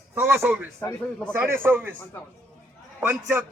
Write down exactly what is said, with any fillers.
सव्वा सव्वीस साडे सव्वीस पंच्याहत्तर